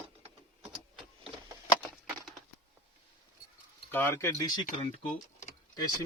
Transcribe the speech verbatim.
car के DC current को AC